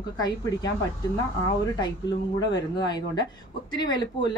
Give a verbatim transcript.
നമുക്ക് കൈ പിടിക്കാൻ പറ്റുന്ന ആ ഒരു ടൈപ്പിലും കൂടെ വരുന്നതായതുകൊണ്ട് ഒത്തിരി വലുപ്പമില്ല,